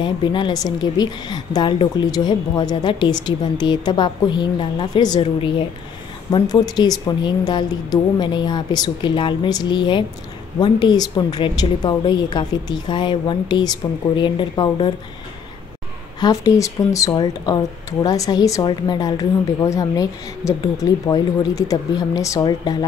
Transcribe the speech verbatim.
बिना लहसुन के भी दाल ढोकली जो है बहुत ज़्यादा टेस्टी बनती है। तब आपको हींग डालना फिर ज़रूरी है। वन फोर्थ टी स्पून हींग डाल दी। दो मैंने यहाँ पे सूखी लाल मिर्च ली है। One teaspoon red chilli powder, ये काफ़ी तीखा है। One teaspoon coriander powder, half tea spoon salt, और थोड़ा सा ही सॉल्ट मैं डाल रही हूँ बिकॉज़ हमने जब ढोकली बॉईल हो रही थी तब भी हमने सॉल्ट डाला